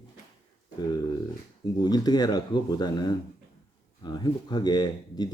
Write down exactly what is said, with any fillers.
그 공부 일 등 해라 그거보다는 어, 행복하게 니들